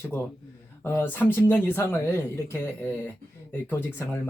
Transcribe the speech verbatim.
어, 삼십 년 이상을 이렇게 에, 에, 교직 생활을